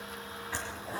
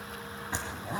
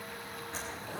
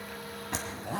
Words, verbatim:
(no speech)